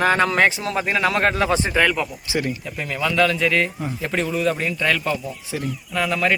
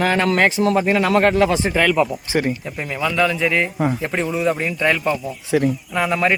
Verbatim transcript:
நம்ம மேக்ஸிமம் பாத்தீங்கன்னா நம்ம காட்டுல ஃபர்ஸ்ட் ட்ரையல் பார்ப்போம். சரி, எப்பயுமே வந்தாலும் சரி எப்படி உழுவுது அப்படின்னு ட்ரையல் பார்ப்போம். சரி, நான் அந்த மாதிரி